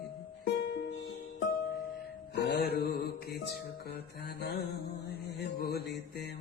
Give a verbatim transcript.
আরো কিছু কথা নয় বলিতে